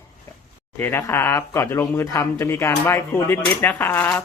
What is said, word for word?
โอเคนะครับก่อนจะลงมือทำจะมีการไหว้ครูนิดๆนะครับ